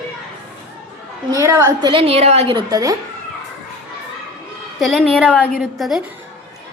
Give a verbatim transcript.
ನೇರವಾಗಿ ತಲೆ ನೇರವಾಗಿರುತ್ತದೆ ತಲೆ ನೇರವಾಗಿರುತ್ತದೆ